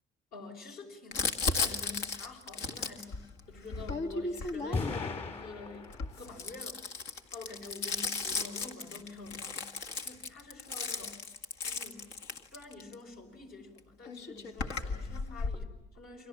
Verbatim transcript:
呃，其实挺难的，感觉还好，现在还行。我就觉得 Why would 我 you 已 be 经 so 学了一 loud? 个个把月了吧，那我感觉我连一个入门都没有入就是它是需要那种，就是虽然你是用手臂接球嘛，但 I 其实 should 你是 check 用 this 全 out. 身发力，相当于是